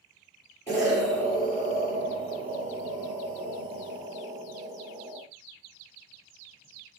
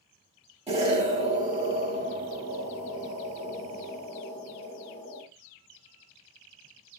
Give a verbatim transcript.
(no speech)